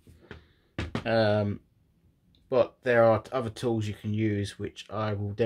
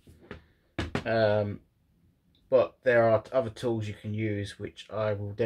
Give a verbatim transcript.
Um, but there are other tools you can use, which I will